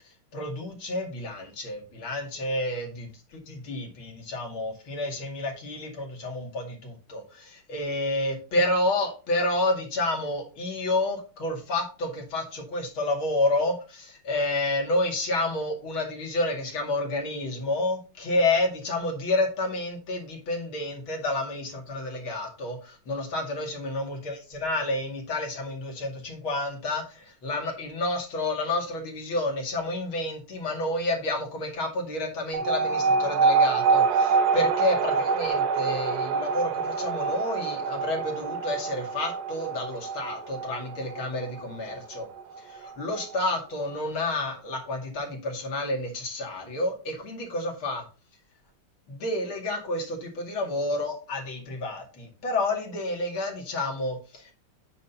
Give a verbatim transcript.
Produce bilance, bilance di tutti i tipi, diciamo, fino ai seimila chili produciamo un po' di tutto. Eh, però, però, diciamo, io col fatto che faccio questo lavoro, eh, noi siamo una divisione che si chiama organismo, che è, diciamo, direttamente dipendente dall'amministratore delegato. Nonostante noi siamo una multinazionale e in Italia siamo in duecentocinquanta, la, no- il nostro- la nostra divisione siamo in venti, ma noi abbiamo come capo direttamente l'amministratore delegato, perché praticamente il lavoro che facciamo noi avrebbe dovuto essere fatto dallo Stato tramite le camere di commercio. Lo Stato non ha la quantità di personale necessario e quindi cosa fa? Delega questo tipo di lavoro a dei privati, però li delega, diciamo,